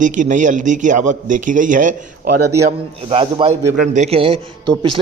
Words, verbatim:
की नई हल्दी की आवक देखी गई है। और यदि हम राज्यवाही विवरण देखें तो पिछले